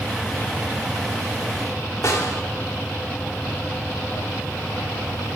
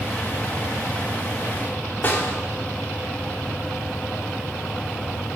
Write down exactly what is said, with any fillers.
(no speech)